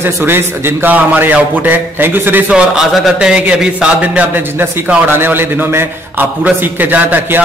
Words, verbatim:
से सुरेश जिनका हमारे आउटपुट है। थैंक यू सुरेश, और आशा करते हैं कि अभी सात दिन में आपने जितना सीखा और आने वाले दिनों में आप पूरा सीख के जाए ताकि